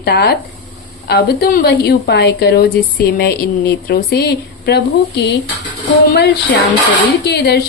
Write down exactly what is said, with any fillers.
तात अब तुम वही उपाय करो जिससे मैं इन नेत्रों से प्रभु के कोमल श्याम शरीर के दर्शन